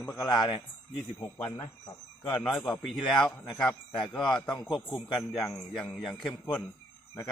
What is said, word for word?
มกราเนี่ยยี่สิบหกวันนะครับก็น้อยกว่าปีที่แล้วนะครับแต่ก็ต้องควบคุมกันอย่างอย่างอย่างเข้มข้น